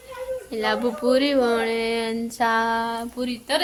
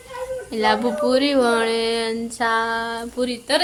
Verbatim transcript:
એટલે આ પૂરી વણે અને ચા પૂરી તરે